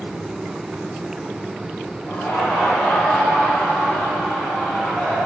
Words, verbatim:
(no speech)